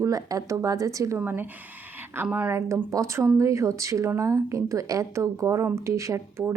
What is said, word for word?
গুলো এত বাজে ছিল, মানে আমার একদম পছন্দই হচ্ছিল না। কিন্তু এত গরম টি শার্ট পরে